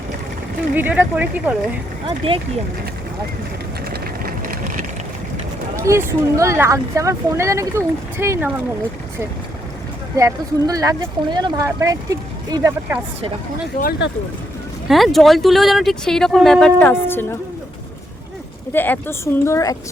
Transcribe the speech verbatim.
তুমি ভিডিওটা করে কি করবে? দেখি আমি কি সুন্দর লাগছে। আমার ফোনে যেন কিছু উঠছেই না, আমার মনে হচ্ছে যে এত সুন্দর লাগছে ফোনে যেন মানে ঠিক এই ব্যাপারটা আসছে না। ফোনে জলটা তোল, হ্যাঁ জল তুলেও যেন ঠিক সেই রকম ব্যাপারটা আসছে না। এটা এত সুন্দর